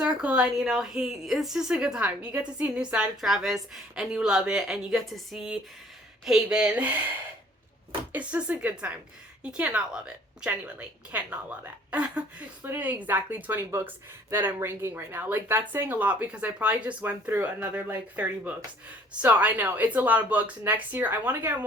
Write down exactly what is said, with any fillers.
circle, and you know, he it's just a good time. You get to see a new side of Travis and you love it, and you get to see Haven. It's just a good time. You can't not love it. Genuinely, can't not love it. It's literally exactly twenty books that I'm ranking right now. Like, that's saying a lot because I probably just went through another like thirty books. So I know it's a lot of books. Next year I want to get more